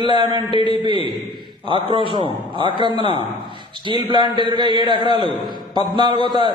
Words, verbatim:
MN TDP ఆక్రోశం ఆక్రందన steel plant ఎదురుగా ఏడు ఎకరాలు పద్నాలుగో